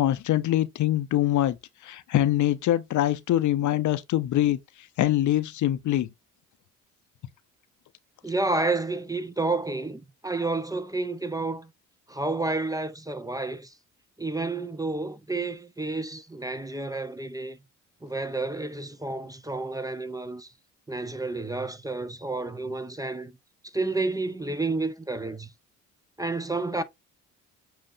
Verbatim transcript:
constantly think too much, and nature tries to remind us to breathe and live simply. Yeah, as we keep talking, I also think about how wildlife survives even though they face danger every day, whether it is from stronger animals, natural disasters, or humans, and still they keep living with courage. And sometimes